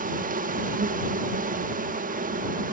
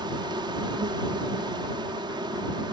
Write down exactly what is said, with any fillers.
(no speech)